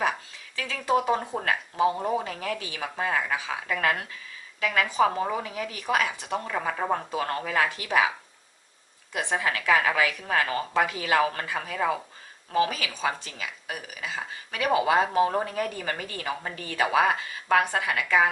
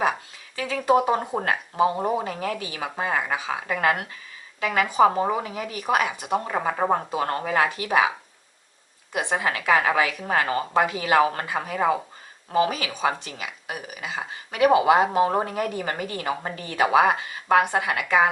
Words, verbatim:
แบบจริงๆตัวตนคุณอะมองโลกในแง่ดีมากๆนะคะดังนั้นดังนั้นความมองโลกในแง่ดีก็แอบจะต้องระมัดระวังตัวเนาะเวลาที่แบบเกิดสถานการณ์อะไรขึ้นมาเนาะบางทีเรามันทำให้เรามองไม่เห็นความจริงอะเออนะคะไม่ได้บอกว่ามองโลกในแง่ดีมันไม่ดีเนาะมันดีแต่ว่าบางสถานการณ์